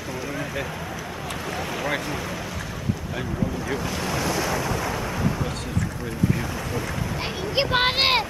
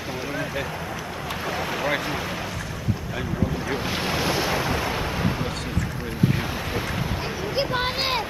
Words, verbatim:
Rifle and Rolling Hill. This is really beautiful.